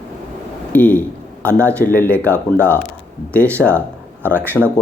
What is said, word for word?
ఈ అన్నా చెల్లెళ్ళే కాకుండా దేశ రక్షణ